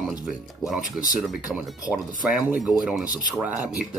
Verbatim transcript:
Vineyard. Why don't you consider becoming a part of the family? Go ahead on and subscribe. Hit that